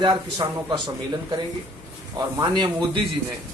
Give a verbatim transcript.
हजार किसानों का सम्मेलन करेंगे और माननीय मोदी जी ने